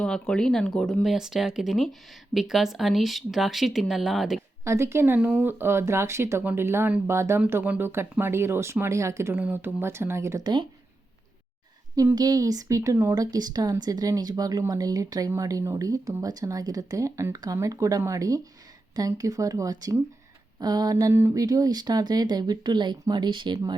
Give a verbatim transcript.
ಹಾಕ್ಕೊಳ್ಳಿ. ನಾನು ಗೋಡಂಬಿ ಅಷ್ಟೇ ಹಾಕಿದ್ದೀನಿ, ಬಿಕಾಸ್ ಅನೀಶ್ ದ್ರಾಕ್ಷಿ ತಿನ್ನಲ್ಲ, ಅದಕ್ಕೆ ಅದಕ್ಕೆ ನಾನು ದ್ರಾಕ್ಷಿ ತೊಗೊಂಡಿಲ್ಲ. ಆ್ಯಂಡ್ ಬಾದಾಮ್ ತೊಗೊಂಡು ಕಟ್ ಮಾಡಿ ರೋಸ್ಟ್ ಮಾಡಿ ಹಾಕಿದ್ರೂ ತುಂಬ ಚೆನ್ನಾಗಿರುತ್ತೆ. ನಿಮಗೆ ಈ ಸ್ವೀಟು ನೋಡೋಕ್ಕೆ ಇಷ್ಟ ಅನಿಸಿದರೆ ನಿಜವಾಗ್ಲೂ ಮನೆಯಲ್ಲಿ ಟ್ರೈ ಮಾಡಿ ನೋಡಿ, ತುಂಬ ಚೆನ್ನಾಗಿರುತ್ತೆ. ಆ್ಯಂಡ್ ಕಾಮೆಂಟ್ ಕೂಡ ಮಾಡಿ. Thank you for watching. ನನ್ನ ವಿಡಿಯೋ ಇಷ್ಟ ಆದರೆ ದಯವಿಟ್ಟು ಲೈಕ್ ಮಾಡಿ, ಶೇರ್ ಮಾಡಿ.